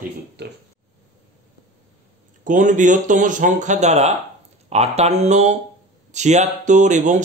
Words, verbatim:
ঠিক উত্তর। কোন বৃহত্তম সংখ্যা দ্বারা আটান্ন, ছিয়াত্তর এবং